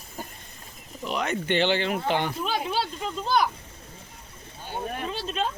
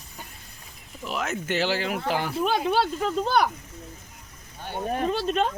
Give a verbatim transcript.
ওই দেখলা কেমন টান